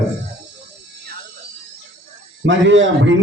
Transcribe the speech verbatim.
माझी बहीण